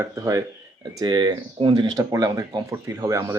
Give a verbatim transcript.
রাখতে হয় যে কোন জিনিসটা পড়লে আমাদের কমফোর্ট ফিল হবে, আমাদের